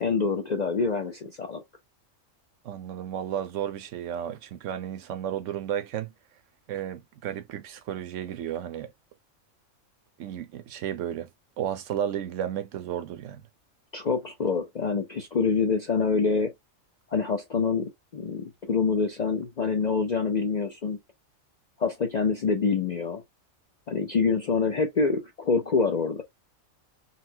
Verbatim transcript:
en doğru tedaviyi vermesini sağlamak. Anladım. Vallahi zor bir şey ya. Çünkü hani insanlar o durumdayken e, garip bir psikolojiye giriyor. Hani iyi- şey böyle. O hastalarla ilgilenmek de zordur yani. Çok zor. Yani psikoloji desen öyle, hani hastanın ıı, durumu desen hani ne olacağını bilmiyorsun. Hasta kendisi de bilmiyor. Hani iki gün sonra hep bir korku var orada.